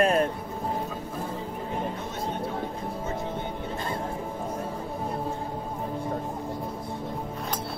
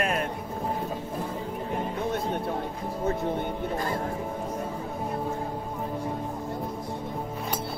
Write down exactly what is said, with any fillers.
Don't listen to Tony or Julian. You don't.